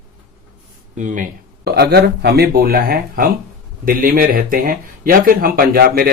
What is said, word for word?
में। तो अगर हमें बोलना है हम दिल्ली में रहते हैं या फिर हम पंजाब में